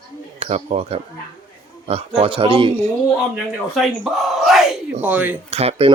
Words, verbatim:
ครับพอครับอ่ะพอชาลี่หมูอ้อมอย่างเดียวใส่นี่บ่อยบ่อยขาดไป